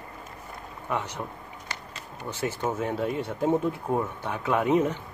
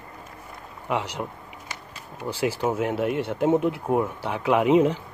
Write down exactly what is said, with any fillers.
Ah, já, vocês estão vendo aí, já até mudou de cor. Tá clarinho, né?